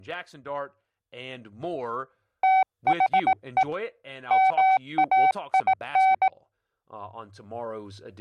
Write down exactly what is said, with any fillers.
Jackson Dart, and more with you. Enjoy it, and I'll talk to you. We'll talk some basketball uh, on tomorrow's edition.